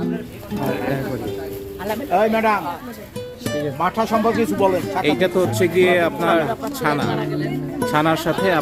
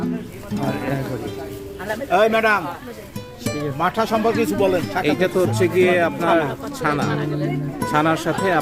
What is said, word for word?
এই ম্যাডাম মাঠা সম্পর্কে কিছু বলেন। এইটা তো হচ্ছে গিয়ে আপনার ছানা, ছানার সাথে